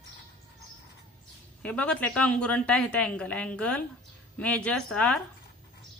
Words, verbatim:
हे बघितले कॉन्ग्रुएंट आहे अँगल अँगल मेजर्स आर